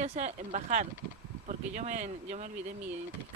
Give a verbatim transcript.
O sea, en bajar, porque yo me, yo me olvidé mi identificación.